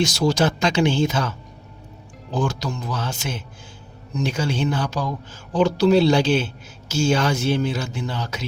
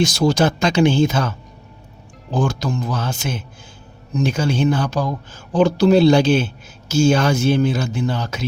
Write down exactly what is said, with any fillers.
सोचा तक नहीं था, और तुम वहाँ से निकल ही ना पाओ और तुम्हें लगे कि आज ये मेरा दिन आखिरी